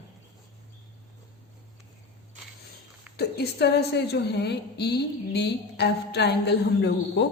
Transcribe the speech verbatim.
तो इस तरह से जो है ई डी एफ ट्राइंगल हम लोगों को